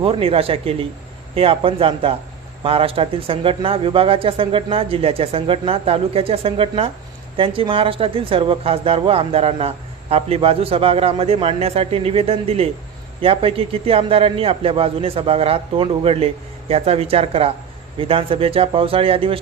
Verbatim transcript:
घोर निराशा केली हे आपण जाणता। महाराष्ट्रातील संघटना, विभागाच्या संघटना, जिल्ह्याच्या संघटना, तालुक्याच्या संघटना त्यांची महाराष्ट्रातील सर्व खासदार व आमदारांना आपली बाजू सभागृहामध्ये मांडण्यासाठी निवेदन दिले। यापैकी किती आमदारांनी आपल्या बाजूने सभागृहात तोंड उघडले याचा विचार करा। विधानसभेच्या पावसाळी अधिवेशनात